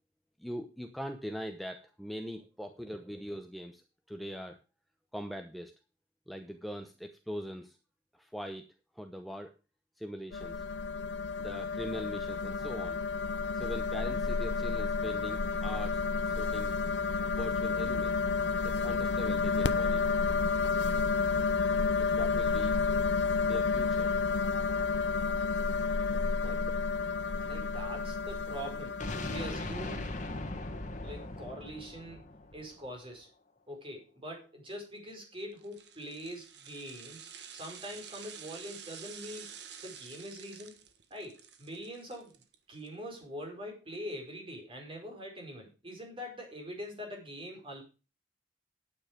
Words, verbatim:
you you can't deny that many popular videos games today are combat based, like the guns, the explosions, fight, or the war simulations, the criminal missions, and so on. So when parents see their children spending hours shooting virtual enemies, it's understandable they get worried. It's what will be their future. Like that's the problem. We assume like correlation is causes. Okay, but just because kid who plays games sometimes commit violence doesn't mean the game is reason. Right? Millions of gamers worldwide play every day and never hurt anyone. Isn't that the evidence that a game